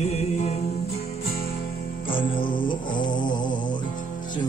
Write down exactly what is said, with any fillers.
An